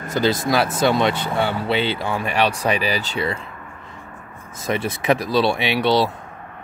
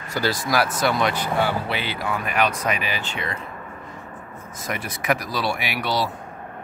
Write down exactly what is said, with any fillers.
So there's not so much um, weight on the outside edge here. So I just cut that little angle